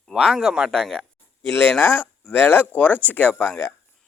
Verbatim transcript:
வாங்க மாட்டாங்க, இல்லைன்னா விலை குறைச்சி கேட்பாங்க.